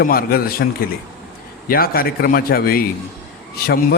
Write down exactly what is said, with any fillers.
मार्गदर्शन केले. या कार्यक्रमाच्या वेळी शंभर